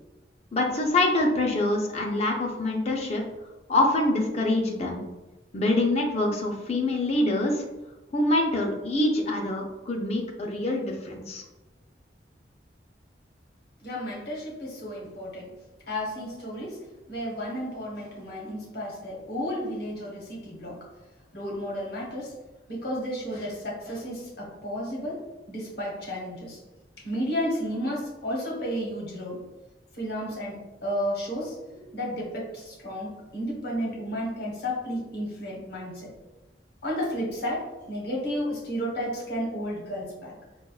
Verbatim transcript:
But societal pressures and lack of mentorship often discourage them. Building networks of female leaders who mentor each other could make a real difference. Yeah, mentorship is so important. I have seen stories where one empowerment woman inspires the whole village or a city block. Role model matters because they show that success is uh, possible despite challenges. Media and cinemas also play a huge role. Films and uh, shows that depict strong, independent women can subtly influence mindset. On the flip side, negative stereotypes can hold girls back.